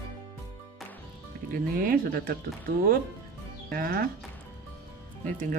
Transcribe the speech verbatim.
Kayak gini sudah tertutup ya. Ini tinggal